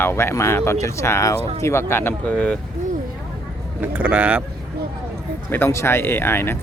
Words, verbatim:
เอาแวะมาตอนเช้าๆที่ว่าการอำเภอนะครับไม่ต้องใช้ เอ ไอ นะ